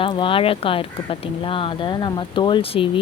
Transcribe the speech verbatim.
வாழைக்காய் இருக்குது பார்த்தீங்களா, அதை நம்ம தோல் சீவி